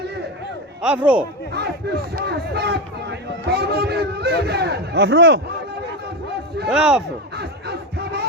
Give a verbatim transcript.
Afro. Afro. Afro.